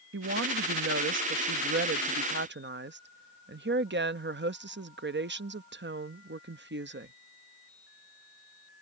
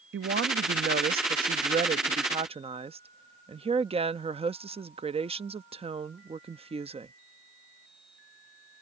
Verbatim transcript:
She wanted to be noticed, but she dreaded to be patronized, and here again her hostess's gradations of tone were confusing.